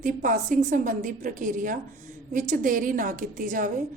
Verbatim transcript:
ਦੀ passing ਸੰਬੰਧੀ ਪ੍ਰਕਿਰਿਆ ਵਿੱਚ ਦੇਰੀ ਨਾ ਕੀਤੀ ਜਾਵੇ।